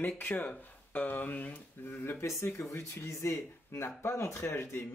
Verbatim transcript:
mais que euh, le P C que vous utilisez n'a pas d'entrée H D M I,